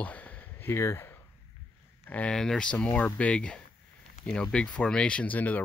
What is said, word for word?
here, and there's some more big, you know, big formations into the